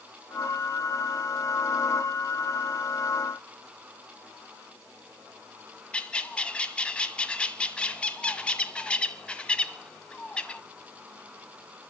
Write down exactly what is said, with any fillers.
(no speech)